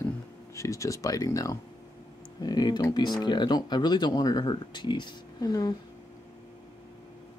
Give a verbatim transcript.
And she's just biting now. Hey, oh, don't be scared. I don't. I really don't want her to hurt her teeth. I know.